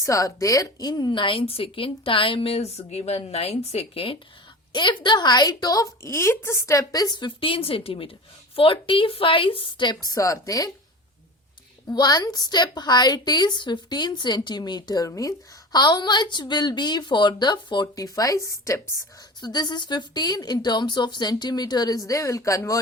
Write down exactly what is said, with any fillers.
are there in nine seconds. Time is given nine seconds. If the height of each step is fifteen centimeters, forty-five steps are there. One step height is fifteen centimeters, means how much will be for the forty-five steps. So this is fifteen in terms of centimeter is there. We'll convert